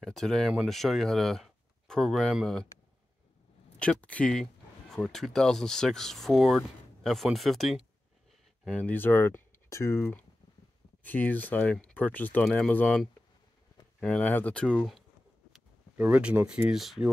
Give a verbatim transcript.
Yeah, today I'm going to show you how to program a chip key for a two thousand six Ford F one fifty, and these are two keys I purchased on Amazon, and I have the two original keys. You